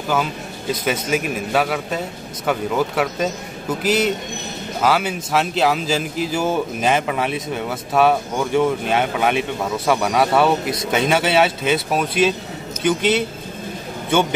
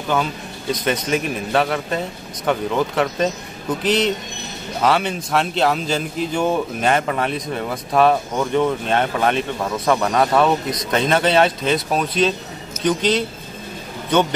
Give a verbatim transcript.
तो हम इस फैसले की निंदा करते हैं, इसका विरोध करते हैं, क्योंकि आम इंसान की, आम जन की जो न्याय प्रणाली से व्यवस्था और जो न्याय प्रणाली पे भरोसा बना था वो किस कहीं ना कहीं आज ठेस पहुंची है, क्योंकि जो